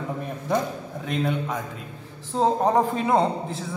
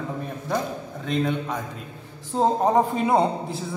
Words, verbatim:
anatomy of the renal artery. So all of you know this is